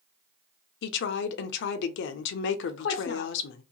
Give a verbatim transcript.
He tried and tried again to make her betray Osmond.